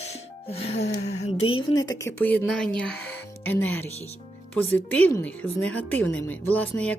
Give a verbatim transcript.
Дивне таке поєднання енергій. Позитивних з негативними. Власне, як